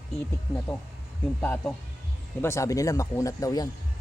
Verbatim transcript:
itik na to, yung tato. Diba sabi nila makunat daw yan.